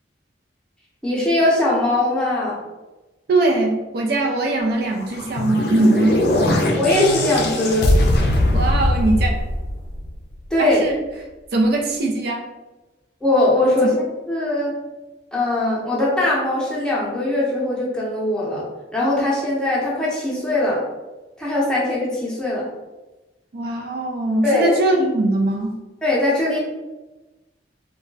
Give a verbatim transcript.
你是有小猫吗？对，我家我养了两只小猫。我也是两只。哇哦，你家它对，是怎么个契机呀？我，我首先怎么？是，嗯、我的大猫是两个月之后就跟了我了，然后它现在它快七岁了，它还有三天就七岁了。哇哦，是在对这里养的吗？对，在这里